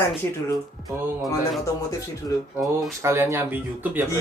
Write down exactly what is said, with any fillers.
Sih dulu. Oh, ngonten otomotif sih dulu. Oh, sekalian nyambi YouTube ya, Bro?